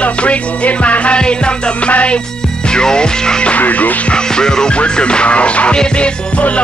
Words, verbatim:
The bricks in my hand, I'm the main. Jones, niggas, better recognize. It is full of